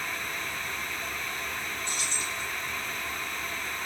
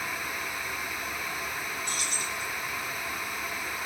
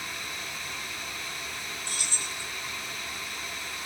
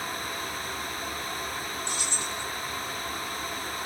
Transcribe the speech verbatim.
(no speech)